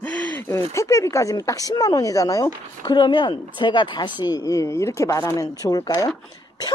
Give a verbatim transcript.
택배비까지는 딱 십만 원이잖아요. 그러면 제가 다시 이렇게 말하면 좋을까요?